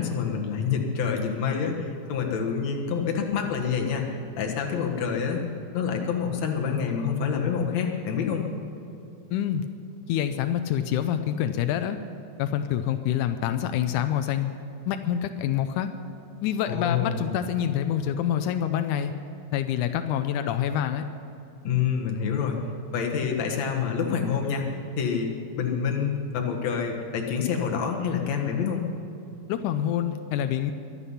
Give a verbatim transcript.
xong rồi mình lại nhìn trời nhìn mây á, xong rồi tự nhiên có một cái thắc mắc là như vậy nha, tại sao cái bầu trời á nó lại có màu xanh vào ban ngày mà không phải là mấy màu khác, bạn biết không? Ừm, khi ánh sáng mặt trời chiếu vào kinh quyển trái đất á, các phân tử không khí làm tán xạ ánh sáng màu xanh mạnh hơn các ánh màu khác. Vì vậy mà mắt chúng ta sẽ nhìn thấy bầu trời có màu xanh vào ban ngày, thay vì là các màu như là đỏ hay vàng ấy. Ừm, mình hiểu rồi. Vậy thì tại sao mà lúc hoàng hôn nha, thì bình minh và bầu trời lại chuyển sang màu đỏ hay là cam, bạn biết không? Lúc hoàng hôn hay là bình